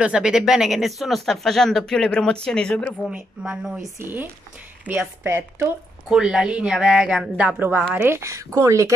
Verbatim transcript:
Lo sapete bene che nessuno sta facendo più le promozioni sui profumi, ma noi sì. Vi aspetto con la linea vegan da provare, con le